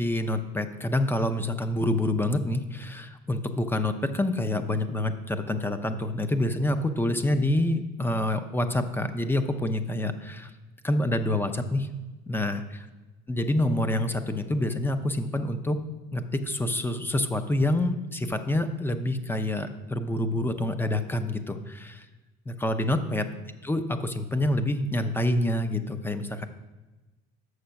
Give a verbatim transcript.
Di notepad, kadang kalau misalkan buru-buru banget nih, untuk buka notepad kan kayak banyak banget catatan-catatan tuh. Nah itu biasanya aku tulisnya di, eee, WhatsApp, Kak. Jadi aku punya kayak kan ada dua WhatsApp nih. Nah, jadi nomor yang satunya itu biasanya aku simpan untuk ngetik sesu sesuatu yang sifatnya lebih kayak terburu-buru atau nggak dadakan gitu. Nah kalau di notepad itu aku simpen yang lebih nyantainya gitu, kayak misalkan